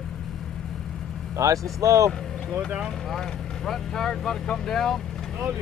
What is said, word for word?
Nice and slow. Slow down. All right. Front tire's about to come down.